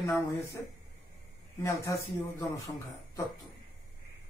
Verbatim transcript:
নাম হয়েছে ম্যালথাসীয় জনসংখ্যা তত্ত্ব।